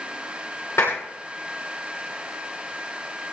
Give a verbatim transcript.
(no speech)